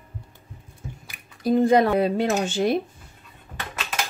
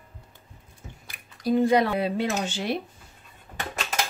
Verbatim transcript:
Et nous allons mélanger.